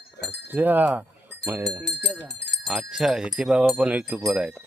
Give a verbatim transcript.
अच्छा अच्छा ह्याचे बाबा पण एक सुपर आहेत.